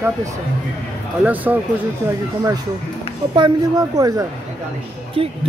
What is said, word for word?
Cabeção. Olha só o conjuntinho aqui como é show. Ô pai, me diga uma coisa. Que,